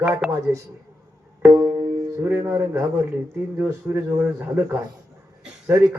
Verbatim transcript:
गाठ माझ्याशी. सूर्यनारायण घाबरले. तीन दिवस सूर्य जोगण झालं काय. सरी